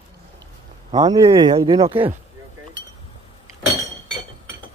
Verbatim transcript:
Andy, how you doing? Okay. You okay?